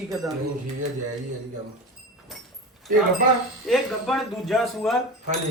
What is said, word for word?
ਠੀਕ ਹੈ ਠੀਕ ਹੈ ਜੈ ਜੀ ਇਹ ਗੱਬਣ ਇਹ ਗੱਬਣ ਦੂਜਾ ਸੂਆ ਹਾਂਜੀ